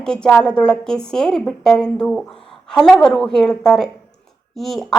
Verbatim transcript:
ಜಾಲದೊಳಕ್ಕೆ ಸೇರಿಬಿಟ್ಟರೆಂದು ಹಲವರು ಹೇಳುತ್ತಾರೆ. ಈ